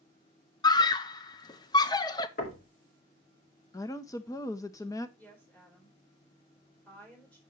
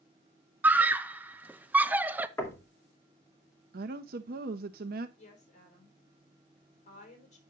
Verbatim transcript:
I don't suppose it's a mat. Yes, Adam. I am